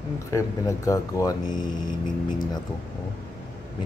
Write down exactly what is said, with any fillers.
Ano kaya pinaggagawa ni Ningning na to? Oh.